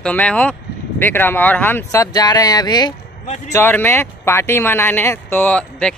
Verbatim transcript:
तो मैं हूँ विक्रम और हम सब जा रहे हैं अभी चौर में पार्टी मनाने। तो देख